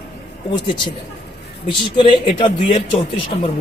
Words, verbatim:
উপস্থিত ছিলেন। বিশেষ করে এটা দুইয়ের চৌত্রিশ নম্বর